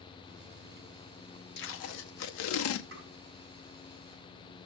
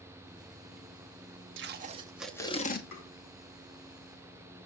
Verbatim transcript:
(no speech)